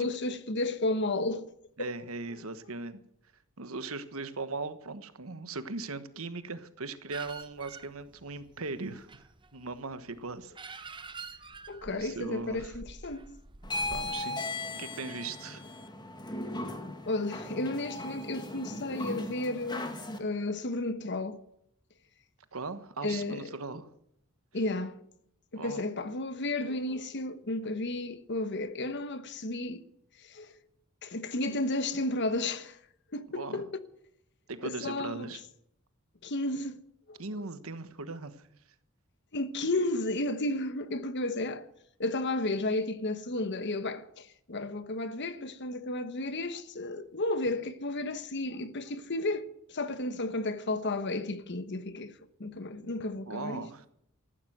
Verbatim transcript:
os seus poderes para o mal. É, é isso, basicamente. Usou os seus poderes para o mal, pronto, com o seu conhecimento de química, depois criaram basicamente um império, uma máfia quase. Ok, isso seu... até parece interessante. Vamos sim. O que é que tens visto? Olha, eu neste momento eu comecei a ver uh, Sobrenatural. Qual? Ah, o uh, Sobrenatural. Yeah. Eu pensei, oh. pá, vou ver do início, nunca vi, vou ver. Eu não me apercebi que, que tinha tantas temporadas. Uau. Tem quantas Só temporadas? quinze. quinze temporadas? Tem quinze! Eu tipo, eu porque eu pensei, ah, eu estava a ver, já ia tipo na segunda, e eu, bem, agora vou acabar de ver, depois quando acabar de ver este, vou ver o que é que vou ver a seguir. E depois tipo fui ver, só para ter noção quanto é que faltava, e tipo quinze, e eu fiquei, nunca mais, nunca vou acabar oh. isto.